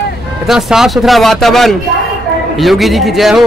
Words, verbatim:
इतना साफ सुथरा वातावरण। योगी जी की जय हो।